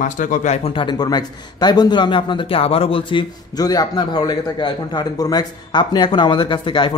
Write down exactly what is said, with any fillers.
Master copy iPhone thirteen pro max. তাই বন্ধুরা আমি আপনাদেরকে আবারও বলছি, যদি আপনার ভালো লেগে থাকে আইফোন থার্টিন প্রো ম্যাক্স, আপনি এখন আমাদের কাছ থেকে আইফোন